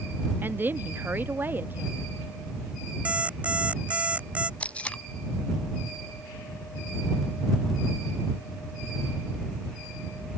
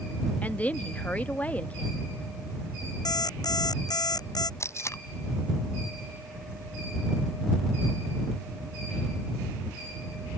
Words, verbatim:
And then he hurried away again.